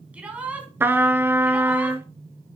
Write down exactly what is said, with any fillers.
Get off! Get off!